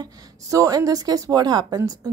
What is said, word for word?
So in this case, what happens?